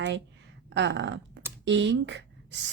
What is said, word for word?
uh, ink,